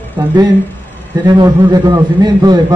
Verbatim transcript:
También tenemos un reconocimiento de